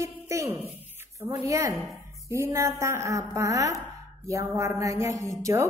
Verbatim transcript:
Kepiting. Kemudian binatang apa yang warnanya hijau